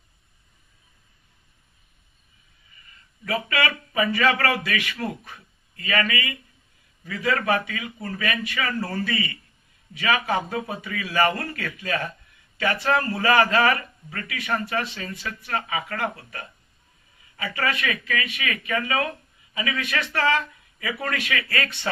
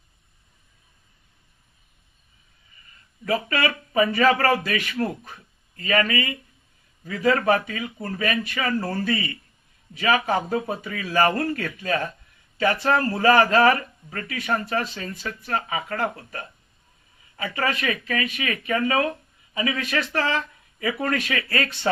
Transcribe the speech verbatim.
Doctor Panjabrao Deshmukh यांनी विदर्भातील कुणब्यांच्या नोंदी ज्या कागदोपत्री लावून घेतल्या त्याचा मूलाधार ब्रिटिशांचा सेन्ससचा आकडा होता. अठराशे एक्क्याऐंशी एक्क्याण्णव आणि विशेषतः एकोणीसशे एक